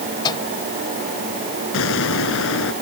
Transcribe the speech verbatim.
(no speech)